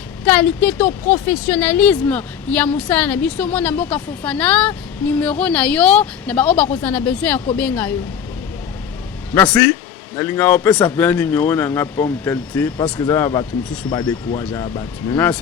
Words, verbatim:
qualité to professionnalisme ya musala na biso mwana mboka Fofana numéro na yo na ba oba kozana besoin ya kobenga yo. Merci. Nalinga opesa pe numéro na nga pomme tel parce que ça va tout mususu ba décourager ba.